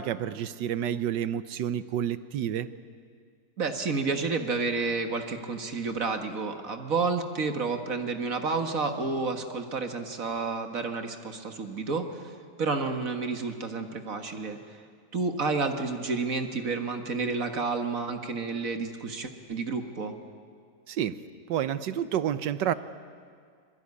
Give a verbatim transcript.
per gestire meglio le emozioni collettive? Beh, sì, mi piacerebbe avere qualche consiglio pratico. A volte provo a prendermi una pausa o ascoltare senza dare una risposta subito, però non mi risulta sempre facile. Tu hai altri suggerimenti per mantenere la calma anche nelle discussioni di gruppo? Sì, puoi innanzitutto concentrarti